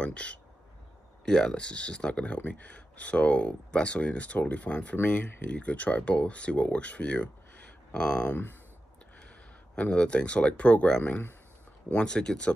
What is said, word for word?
bunch. Yeah, this is just not going to help me. So Vaseline is totally fine for me. You could try both, see what works for you. Um, another thing, so like programming, once it gets up